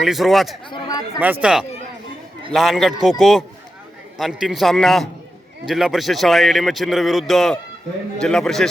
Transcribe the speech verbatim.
चांगली सुरुवात मस्त. लहान गट खो खो अंतिम सामना जिल्हा परिषद शाळा येडे मच्छिंद्र विरुद्ध जिल्हा परिषद